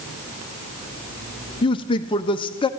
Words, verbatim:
You speak for the state.